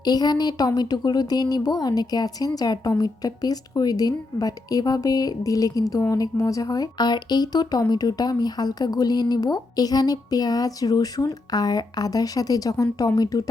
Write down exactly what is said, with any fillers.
এখানে টমেটোগুলো দিয়ে নিব। অনেকে আছেন যারা টমেটোটা পেস্ট করে দিন, বাট এভাবে দিলে কিন্তু অনেক মজা হয়। আর এই তো টমেটোটা আমি হালকা গলিয়ে নিব। এখানে পেঁয়াজ, রসুন আর আদার সাথে যখন টমেটোটা